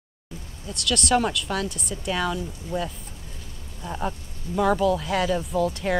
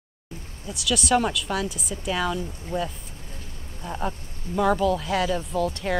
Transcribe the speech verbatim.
It's just so much fun to sit down with a marble head of Voltaire